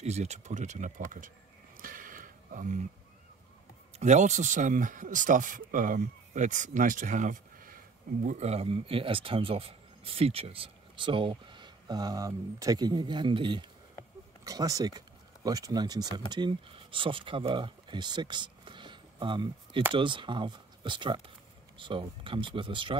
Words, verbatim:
easier to put it in a pocket. Um, there are also some stuff um, that's nice to have um, as terms of features. So um, taking again the classic Leuchtturm nineteen seventeen softcover A six, um, it does have a strap. So it comes with a strap.